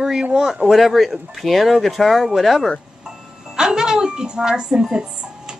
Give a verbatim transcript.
Whatever you want, whatever, piano, guitar, whatever. I'm going with guitar since it's